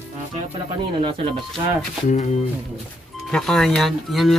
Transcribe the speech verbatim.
Ah, kaya pala kanina nasa labas ka. Mm-hmm. Saka yan, yan